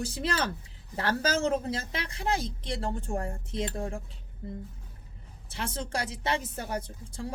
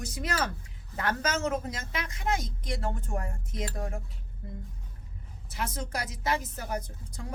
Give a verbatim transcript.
보시면 난방으로 그냥 딱 하나 입기에 너무 좋아요. 뒤에도 이렇게 음, 자수까지 딱 있어가지고 정말